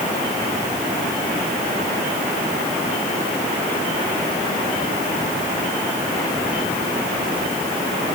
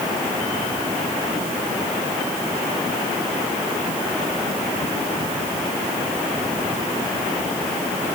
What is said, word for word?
(no speech)